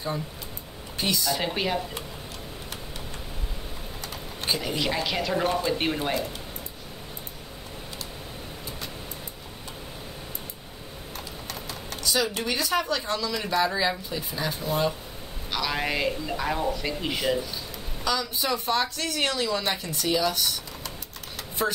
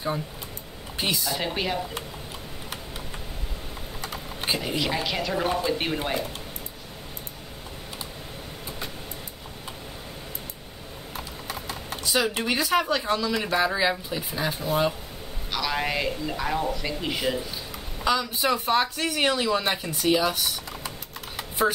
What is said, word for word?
Gone. Peace. I think we have to... Okay. I can't turn it off with you in the way. So, do we just have, like, unlimited battery? I haven't played FNAF in a while. I, I don't think we should. Um, so Foxy's the only one that can see us.